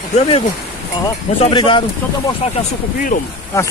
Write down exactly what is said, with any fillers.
Meu amigo, uhum. muito Sim, obrigado. Só, só pra mostrar aqui a sucupira.